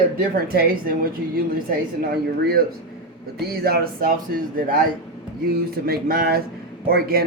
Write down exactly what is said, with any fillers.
A different taste than what you're usually tasting on your ribs, but these are the sauces that I use to make mine organic.